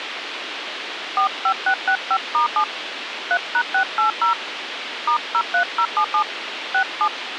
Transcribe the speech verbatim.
(no speech)